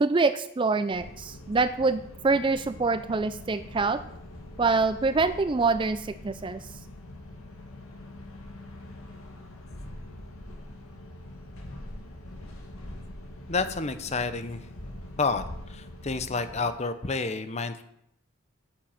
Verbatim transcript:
could we explore next that would further support holistic health while preventing modern sicknesses? That's an exciting thought. Things like outdoor play, mind-